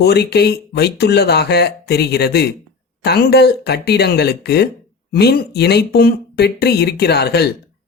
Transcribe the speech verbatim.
கோரிக்கை வைத்துள்ளதாக தெரிகிறது. தங்கள் கட்டிடங்களுக்கு மின் இணைப்பும் பெற்று இருக்கிறார்கள்.